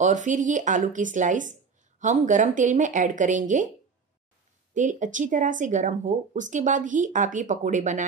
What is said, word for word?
और फिर ये आलू की स्लाइस हम गरम तेल में ऐड करेंगे। तेल अच्छी तरह से गरम हो उसके बाद ही आप ये पकोड़े बनाएं।